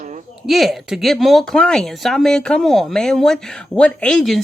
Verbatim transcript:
Yeah, to get more clients. I mean, come on, man. What what agency